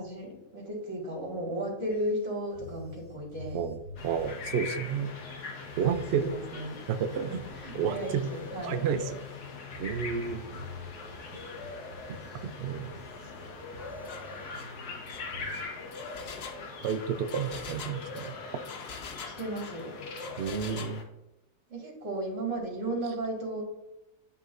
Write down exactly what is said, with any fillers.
始めてっていうか、もう終わってる人とかも結構いて、ああ、そうですよね。終わってる終わってる早いですよ。へえ。バイトとかもされてますか？してます。へえ。結構今までいろんなバイト